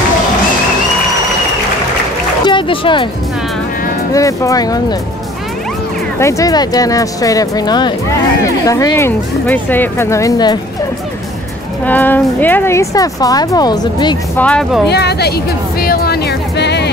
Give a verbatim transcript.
Enjoyed the show? No. It was a bit boring, wasn't it? They do that down our street every night. The Hoons, we see it from the window. Um, yeah, they used to have fireballs, a big fireball. Yeah, that you could feel on your face.